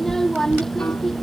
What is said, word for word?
one